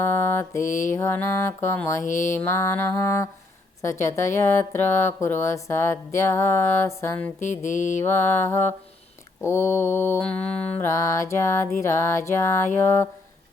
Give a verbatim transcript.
तेहनकमहीमानः स च तयत्र पूर्वसाद्याः सन्ति देवाः। ॐ राजाधिराजाय